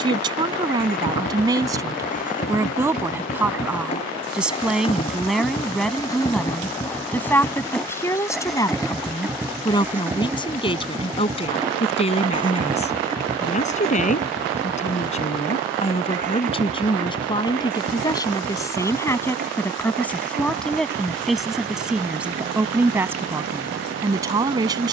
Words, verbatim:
She had turned her roundabout onto Main Street, where a billboard had caught her eye, displaying in glaring red and blue lettering the fact that the Peerless Dramatic Company would open a week's engagement in Oakdale with daily matinees. "Yesterday," continued Julia, "I overheard two juniors plotting to get possession of this same packet for the purpose of flaunting it in the faces of the seniors at their opening basketball game, and the toleration